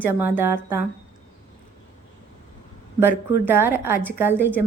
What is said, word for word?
ਜਮਾਦਾਰ ਤਾਂ ਬਰਖੁਰਦਾਰ ਅੱਜ ਕੱਲ੍ਹ ਦੇ